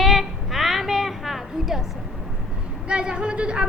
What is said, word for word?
হ্যাঁ মে হ্যাঁ দুইটা আছে গাইস এখন যদি